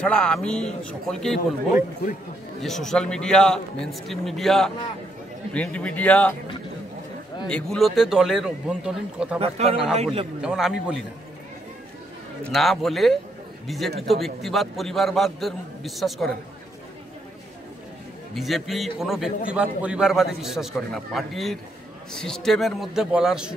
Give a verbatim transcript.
ছাড়া আমি সকলকেই বলবো যে social media, mainstream media, print media এগুলোতে দলের অভ্যন্তরীণ কথাবার্তা না বলে, যেমন আমি বলি না না বলে বিজেপি তো ব্যক্তিবাদ পরিবারবাদের বিশ্বাস করে না। বিজেপি কোনো ব্যক্তিবাদ পরিবারবাদে বিশ্বাস করে না। পার্টির সিস্টেমের মধ্যে বলার